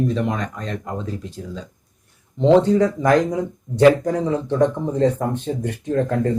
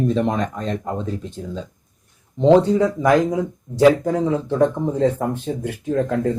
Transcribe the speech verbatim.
വിധമാണ് അയാൾ അവതരിപ്പിച്ചിരുന്നത്. മോദിയുടെ നയങ്ങളും ജൽപ്പനങ്ങളും തുടക്കം മുതലേ സംശയദൃഷ്ടിയോടെ കണ്ടിരുന്ന